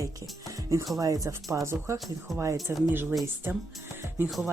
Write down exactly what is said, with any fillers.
Він ховається в пазухах, він ховається між листям, він ховається